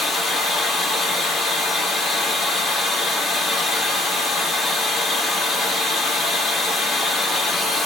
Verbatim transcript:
(no speech)